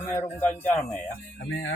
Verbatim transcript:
Merong kang karne ya. Kami